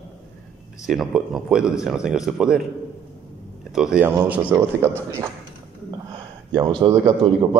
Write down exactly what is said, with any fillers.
Decir, no, no puedo, decir, no tengo ese poder. Entonces llama a un sacerdote católico. Llama a un sacerdote católico